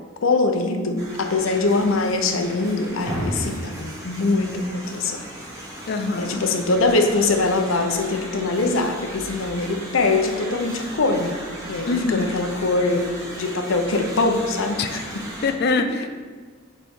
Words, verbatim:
colorido, apesar de eu amar e achar lindo, ainda fica muito, muito suave. Uhum. É, tipo assim, toda vez que você vai lavar, você tem que tonalizar, porque senão ele perde totalmente a cor, né? E aí fica naquela cor de papel crepom, sabe?